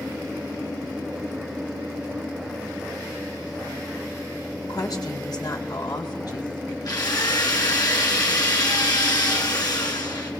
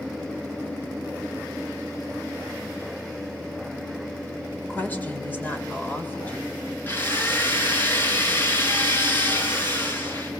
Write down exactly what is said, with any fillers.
Question is not how often.